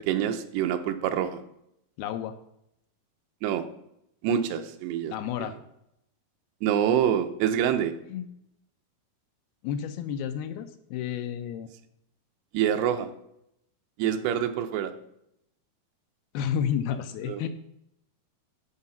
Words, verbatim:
pequeñas y una pulpa roja. La uva. No, muchas semillas. La mora. No, es grande. ¿Muchas semillas negras? Eh... Sí. Y es roja. Y es verde por fuera. Uy, no sé. No.